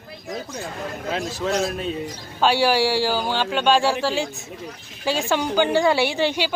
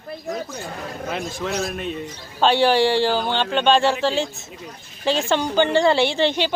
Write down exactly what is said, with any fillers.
अयो अयो अयो मग आपला बाजार तर लगेच लगेच संपन्न झाला इथं हे